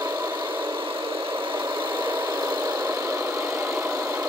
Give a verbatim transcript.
(no speech)